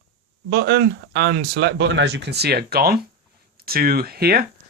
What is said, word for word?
button and select button, as you can see, are gone to here.